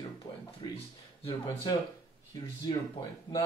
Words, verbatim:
zero point three, zero point seven, here zero point nine.